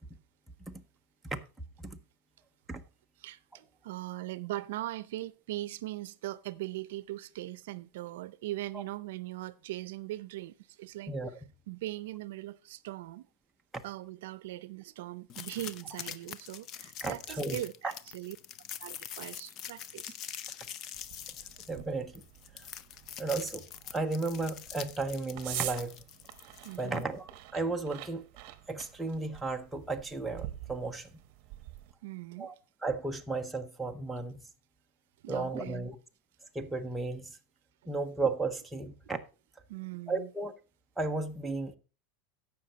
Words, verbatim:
Uh, like but now I feel peace means the ability to stay centered even you know when you are chasing big dreams. It's like Yeah. being in the middle of a storm uh, without letting the storm be inside you. So that's a skill So, actually that requires practice. definitely. And also, I remember a time in my life when Mm-hmm. I was working extremely hard to achieve a promotion. Mm-hmm. I pushed myself for months, long Okay. nights, skipped meals, no proper sleep. I Mm. thought I was being